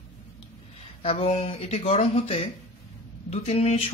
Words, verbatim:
এবং এটি গরম হতে দু তিন মিনিট